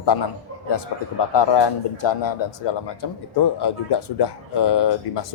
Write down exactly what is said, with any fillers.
tanan ya seperti kebakaran, bencana dan segala macam itu uh, juga sudah uh, dimasukkan